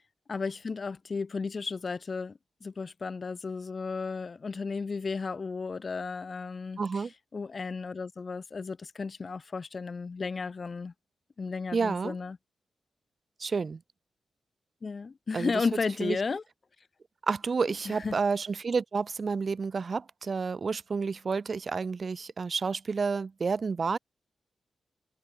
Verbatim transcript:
Aber ich finde auch die politische Seite super spannend. Also, so Unternehmen wie WHO oder, ähm, Aha. UN oder so was. Also, das könnte ich mir auch vorstellen im längeren im längeren Ja. Sinne. Schön. Ja. Also, das Und hört bei sich für mich dir? ach du, ich habe, äh, schon viele Jobs in meinem Leben gehabt. Äh, ursprünglich wollte ich eigentlich, äh, Schauspieler werden, war